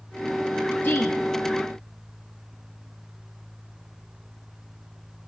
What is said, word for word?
D.